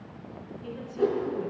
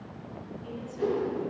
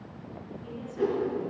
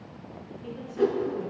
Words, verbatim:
It's